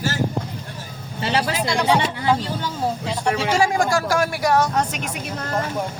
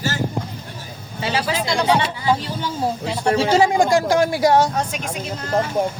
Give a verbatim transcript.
Talabas ka na ba? Pahiulang mo. Ito lang may magkaon-kaon, Miga. Ah, sige, sige.